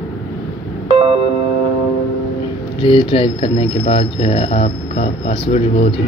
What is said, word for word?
race drive करने के बाद जो है आपका पासवर्ड बहुत ही